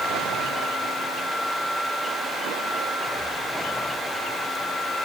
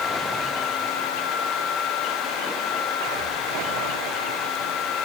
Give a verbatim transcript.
(no speech)